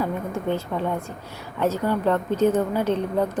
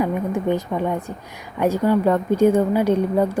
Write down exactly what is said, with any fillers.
আমি কিন্তু বেশ ভালো আছি। আজকে কোনো ব্লগ ভিডিও দেবো না, ডেলি ব্লগ